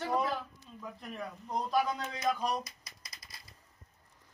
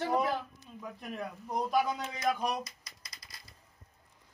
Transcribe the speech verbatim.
ओ बच्चन यार बहुत ताकत में भी रखो